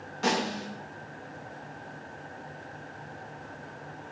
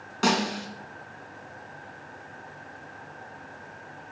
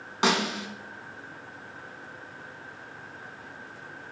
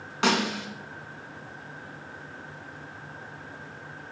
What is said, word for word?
(no speech)